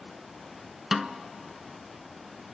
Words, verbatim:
(no speech)